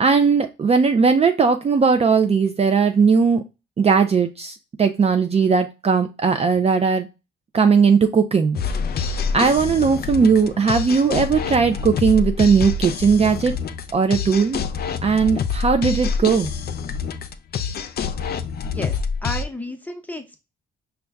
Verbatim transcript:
And when it, when we're talking about all these, there are new gadgets, technology that come uh, uh, that are coming into cooking. I want to know from you, have you ever tried cooking with a new kitchen gadget or a tool? And how did it go? Yes, I recently